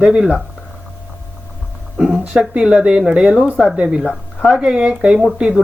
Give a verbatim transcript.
ಸಾಧ್ಯವಿಲ್ಲ, ಶಕ್ತಿ ಇಲ್ಲದೆ ನಡೆಯಲು ಸಾಧ್ಯವಿಲ್ಲ. ಹಾಗೆಯೇ ಕೈಮುಟ್ಟಿ